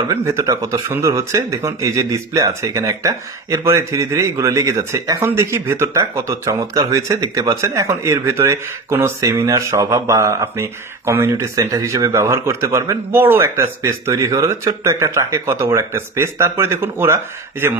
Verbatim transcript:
পারবেন ভেতরটা কত সুন্দর হচ্ছে। দেখুন এই যে ডিসপ্লে আছে এখানে একটা, এরপরে ধীরে ধীরে এগুলো লেগে যাচ্ছে। এখন দেখি ভেতরটা কত চমৎকার হয়েছে, দেখতে পাচ্ছেন। এখন এর ভেতরে কোনো সেমিনার সভা বা আপনি কমিউনিটি সেন্টার হিসেবে ব্যবহার করতে পারবেন। বড় একটা স্পেস তৈরি হয়ে গেল, ছোট্ট একটা ট্রাকে কত বড় একটা স্পেস। তারপরে দেখুন ওরা এই যে